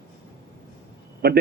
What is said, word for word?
มัน